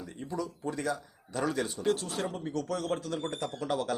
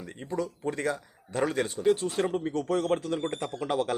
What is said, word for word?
ఇప్పుడు పూర్తిగా ధరలు తెలుసుకుంటే చూస్తున్నప్పుడు మీకు ఉపయోగపడుతుంది అనుకుంటే తప్పకుండా ఒక